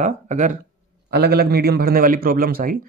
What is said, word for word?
अगर अलग अलग मीडियम भरने वाली प्रॉब्लम्स आई